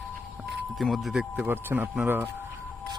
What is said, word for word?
ইতিমধ্যে দেখতে পাচ্ছেন আপনারা